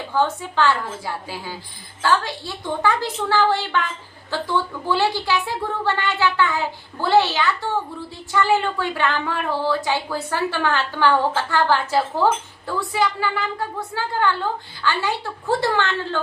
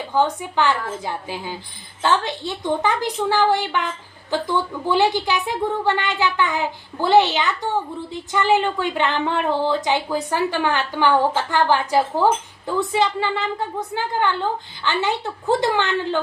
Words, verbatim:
भाव से पार हो जाते हैं। तब ये तोता भी सुना वही बात, तो, तो बोले कि कैसे गुरु बनाया जाता है। बोले या तो गुरु दीक्षा ले लो, कोई ब्राह्मण हो चाहे कोई संत महात्मा हो, कथावाचक हो, तो उससे अपना नाम का घोषणा करा लो, और नहीं तो खुद मान लो